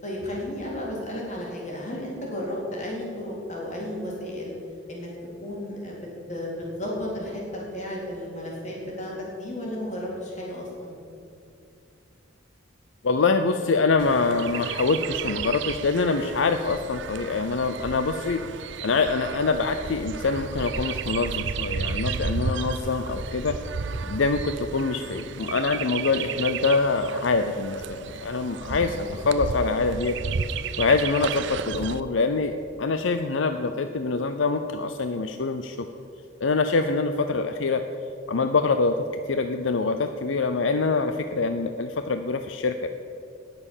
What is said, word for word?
طيب خلّيني أنا بقى باسألك على حاجة، هل أنت جرّبت أي طُرق أو أي وسائل إنّك تكون بت بتضبّط الحتّة بتاعة الملفات بتاعتك دي والّا ما جرّبتش حاجة أصلًا؟ والله بُصّي، أنا ما ما حاولتش وما جرّبتش، لإن أنا مش عارف أصلًا طريقة، يعني أنا أنا بُصّي، أنا ع أنا أنا بعادتي إنسان ممكن أكون مش منظّم شوية، يعني مبدأ إن أنا أنظّم أو كده، ده ممكن تكون مش فيّا، أنا عندي موضوع الإهمال ده عادة بالنسبة لي، أنا م عايز أتخلّص على العادة ديّة، وعايز إن أنا أضبّط الأمور، لإني أنا شايف إن أنا لو ابتديت بالنظام ده ممكن أصلًا يمشّوني من الشغل، لإن أنا شايف إن أنا الفترة الأخيرة عمّال باغلط غلطات كتيرة جدًا وغلطات كبيرة، مع إن أنا على فكرة يعني بقى لي فترة كبيرة في الشركة.